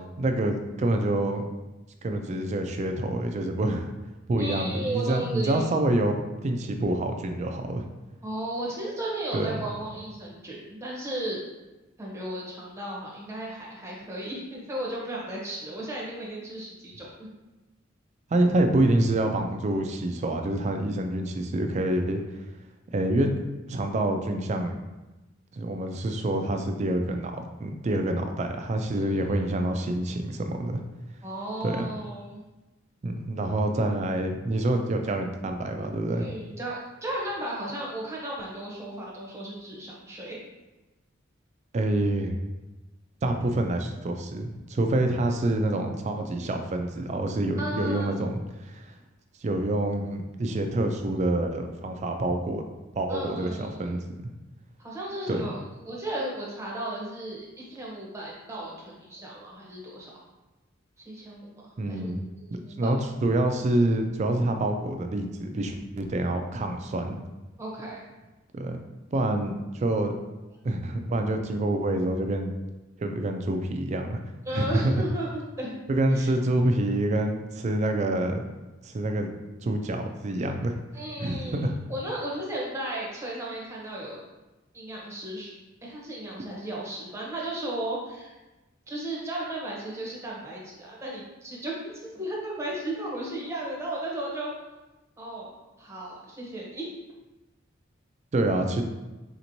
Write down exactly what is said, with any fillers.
那个根本就根本只是这个噱头而已，就是不不一样的。你只要你只要稍微有定期补好菌就好了。哦，我其实最近有在对啊，观望益生菌，但是感觉我的肠道好应该还还可以，所以我就不想再吃了。我现在已经每天吃十几种了。它它也不一定是要帮助吸收啊，就是它的益生菌其实可以，诶，因为肠道菌相，就是我们是说它是第二个脑，嗯，第二个脑袋啊，它其实也会影响到心情什么的。对啊，哦，嗯，然后再来，你说有胶原蛋白嘛，对不对？嗯，胶胶原蛋白好像我看到蛮多说法都说是智商税。诶，大部分来说都是，除非它是那种超级小分子，然后是有有用那种有用一些特殊的方法包裹包裹这个小分子。好像是什对，么？我记得我查到的是一千五百道纯以上吗？还是多少？是一千五吗？还是嗯，然后主主要是主要是它包裹的粒子必须得要抗酸，？OK，对，不然就不然就经过五味之后就变就跟猪皮一样了，嗯，对，就跟吃猪皮跟吃那个吃那个猪脚是一样的。嗯，我那我之前在推上面看到有营养师说，诶，他是营养师还是药师？反正他就说，就是胶原蛋白其实就是蛋白质啊，但你吃就跟吃其他蛋白质效果是一样的。然后我那时候就，哦，好，谢谢你。对啊，其